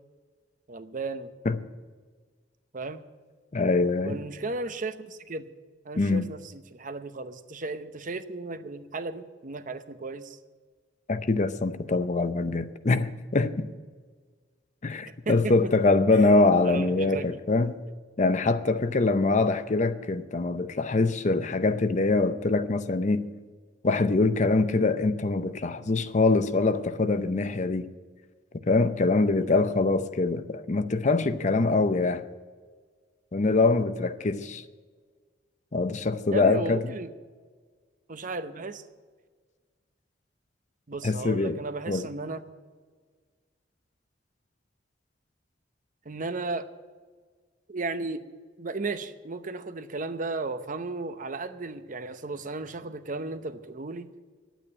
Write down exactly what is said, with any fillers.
غلبان. فاهم؟ ايوه ايوه. والمشكله انا مش شايف نفسي كده. انا مش شايف أمم. نفسي في الحاله دي خالص. انت شايف انت شايفني انك بالحاله دي، انك عارفني كويس. اكيد اصلا انت طالب غلبان جدا. بس انت غلبان أوي على على نياتك، فكره. فاهم؟ يعني حتى فاكر لما اقعد احكي لك انت ما بتلاحظش الحاجات اللي هي قلت لك مثلا ايه، واحد يقول كلام كده انت ما بتلاحظوش خالص ولا بتاخدها بالناحية دي. انت فاهم الكلام اللي بيتقال خلاص كده، ما بتفهمش الكلام قوي يعني، لان لو ما بتركزش هو ده الشخص ده يعني قال كده. ممكن. مش عارف، بحس. بص تحس هقول لك، انا بيه بحس قول. ان انا ان انا يعني بقى ماشي، ممكن اخد الكلام ده وافهمه على قد ال... يعني اصل بص، انا مش هاخد الكلام اللي انت بتقوله لي